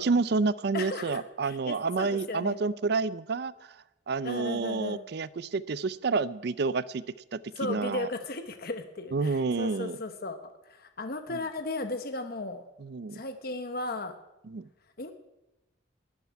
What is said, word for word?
ちもそんな感じです。あやっの、ぱそうです甘い、よね。Amazon プライムが、あうんうんうんうの、契ん。約してて、そしたらビデオがついてきた的そう、ビデオがな、ついてくるっていう。うそうそうん、そうそう。アマプうん、ラで私がもう、うん、最近は、うん。い